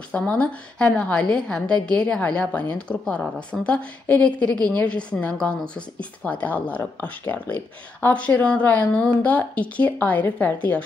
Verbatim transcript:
zamanı həm əhali, həm də qeyri-əhali abonent qrupları arasında elektrik enerjisindən qanunsuz istifadə halları aşkarlayıb. Abşeron rayonunda iki ayrı fərdi yaşayır.